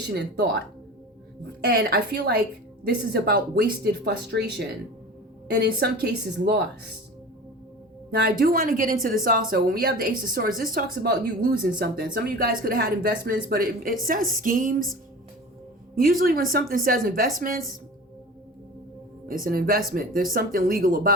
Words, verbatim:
and thought. And I feel like this is about wasted frustration and in some cases lost. Now, I do want to get into this also. When we have the Ace of Swords, this talks about you losing something. Some of you guys could have had investments, but it, it says schemes. Usually when something says investments, it's an investment. There's something legal about it.